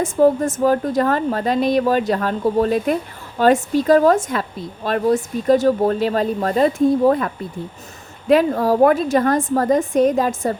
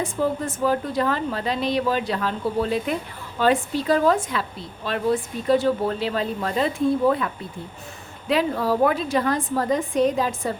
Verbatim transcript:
Spoke this word to जहान, mother ने ये वर्ड जहान को बोले थे और स्पीकर वॉज हैप्पी, और वो स्पीकर जो बोलने वाली मदर थी वो हैप्पी थी। Then what did जहान्स mother say that